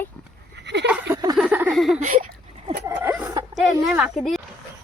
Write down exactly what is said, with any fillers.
টেনে মাকে দিয়ে